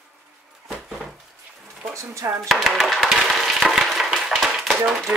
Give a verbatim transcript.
But sometimes, you know, you don't do